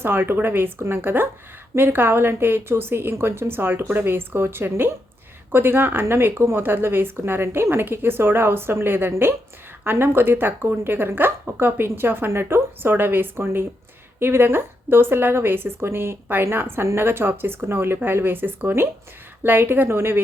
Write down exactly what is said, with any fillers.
Salt కూడా వేసుకున్నాం కదా, మీరు కావాలంటే చూసి ఇంకొంచెం సాల్ట్ కూడా వేసుకోవచ్చండి. కొద్దిగా అన్నం ఎక్కువ మోతాదులో వేసుకున్నారంటే మనకి సోడా అవసరం లేదండి. అన్నం కొద్దిగా తక్కువ ఉంటే కనుక ఒక పించ్ ఆఫ్ అన్నట్టు సోడా వేసుకోండి. ఈ విధంగా దోశలాగా వేసేసుకొని పైన సన్నగా చాప్ చేసుకున్న ఉల్లిపాయలు వేసేసుకొని లైట్గా నూనె